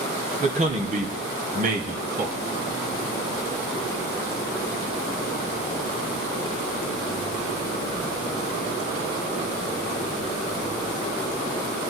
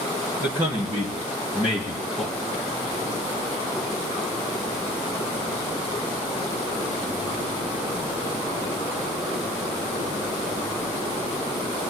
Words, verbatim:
The cunning bee may be caught.